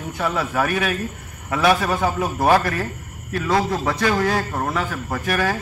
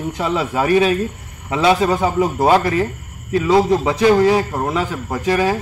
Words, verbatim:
इंशाल्लाह जारी रहेगी। अल्लाह से बस आप लोग दुआ करिए कि लोग जो बचे हुए हैं कोरोना से बचे रहें।